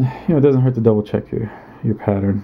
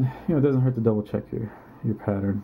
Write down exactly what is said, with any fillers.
you know, it doesn't hurt to double check your, your pattern.